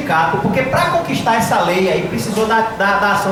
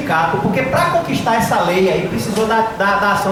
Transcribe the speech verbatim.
Porque para conquistar essa lei aí precisou da, da, da ação